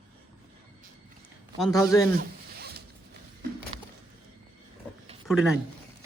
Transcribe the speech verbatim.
one thousand forty-nine.